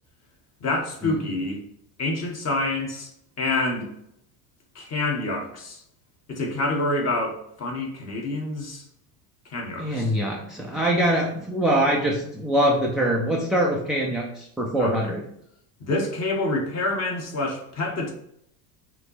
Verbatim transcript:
That's spooky, ancient science, and Canyucks. It's a category about funny Canadians. Canyucks. Canyucks. I gotta, well, I just love the term. Let's start with Canyucks for four hundred. This cable repairman slash pet det-